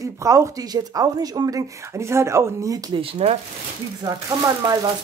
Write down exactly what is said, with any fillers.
die brauchte ich jetzt auch nicht unbedingt. Aber die ist halt auch niedlich, ne? Wie gesagt, kann man mal was